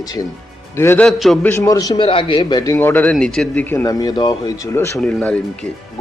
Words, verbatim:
দুই হাজার চব্বিশ মরসুমের আগে ব্যাটিং অর্ডারের নিচের দিকে নামিয়ে দেওয়া হয়েছিল সুনীল নারিনকে।